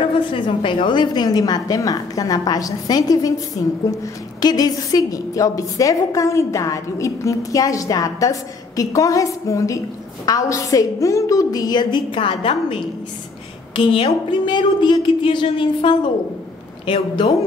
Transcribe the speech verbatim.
Agora vocês vão pegar o livrinho de matemática na página cento e vinte e cinco, que diz o seguinte: observe o calendário e printe as datas que correspondem ao segundo dia de cada mês. Quem é o primeiro dia que tia Janine falou? É o domingo.